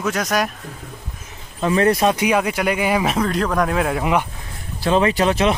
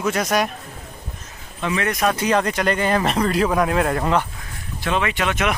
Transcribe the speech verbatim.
कुछ ऐसा है। अब मेरे साथी आगे चले गए हैं, मैं वीडियो बनाने में रह जाऊंगा। चलो भाई चलो चलो।